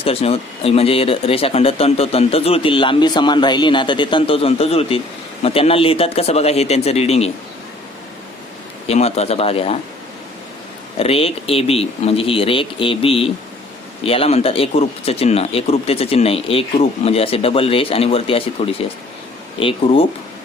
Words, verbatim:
म्हणजे रेषाखंड तंतोतंत जुळतील, लांबी समान राहिली ना तर ते तंतोतंत जुळतील. मग त्यांना लिहितात कसं बघा, हे त्यांचं रीडिंग आहे, हे महत्वाचा भाग आहे हा. रेख ए बी म्हणजे ही रेख ए बी याला म्हणतात एकरूपचं चिन्ह, एकरूपतेचं चिन्ह आहे. एकरूप म्हणजे असे डबल रेष आणि वरती अशी थोडीशी असते, एकरूप